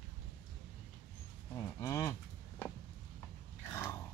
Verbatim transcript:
Mm-mm.